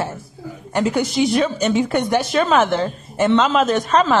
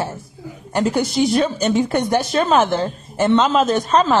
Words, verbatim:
And because she's your, and because that's your mother, and my mother is her mother.